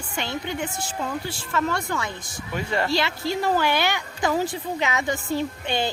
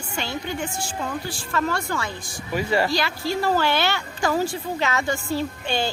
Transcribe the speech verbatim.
Sempre desses pontos famosões. Pois é. E aqui não é tão divulgado assim, é,